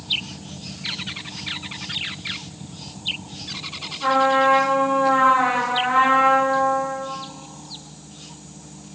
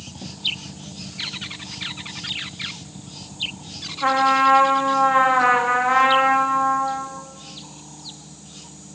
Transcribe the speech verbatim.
(no speech)